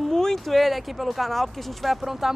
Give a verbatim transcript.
muito ele aqui pelo canal, porque a gente vai aprontar